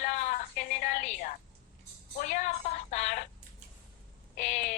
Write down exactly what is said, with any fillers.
la generalidad. Voy a pasar eh,